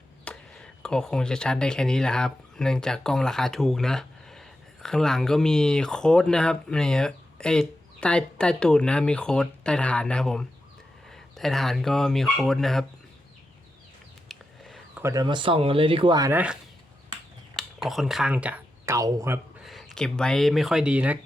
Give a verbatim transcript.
ก็คงจะชัดได้แค่นี้แหละครับเนื่องจากกล้องราคาถูกนะข้างหลังก็มีโค้ดนะครับนี่ไอ้ใต้ใต้ตูดนะมีโค้ดใต้ฐานนะครับผมใต้ฐานก็มีโค้ดนะครับก็เดี๋ยวมาส่องกันเลยดีกว่านะก็ค่อนข้างจะเก่าครับเก็บไว้ไม่ค่อยดีนะ